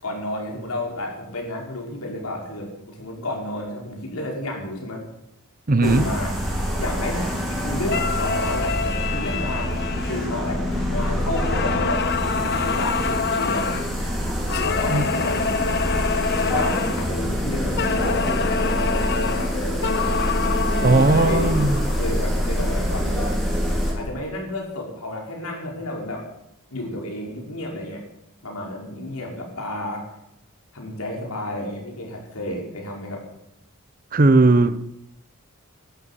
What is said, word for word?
ก่อนนอนอย่างที่เราอ่านเป็นนะไม่รู้พี่เป็นหรือเปล่าคือสมมติก่อนนอนผมคิดเรื่องทุกอย่างอยู่ใช่ไหมอยากไปไหนเรื่องเรื่องราวเรื่องราวอาจจะไม่นั่งเพื่อสดพอแล้วแค่นั่งเพื่อให้เราแบบอยู่ตัวเองเงียบอะไรเงี้ยประมาณนั้นเงียบกับตาทำใจสบายอะไรเงี้ยที่เกย์เคยไปทำไหมครับคือ